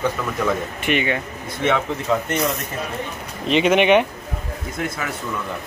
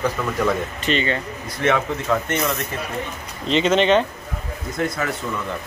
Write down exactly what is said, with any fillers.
Customer चला जाए। ठीक है, इसलिए आपको दिखाते हैं। वाला देखिए, ये कितने का है? ये सर साढ़े सोलह हजार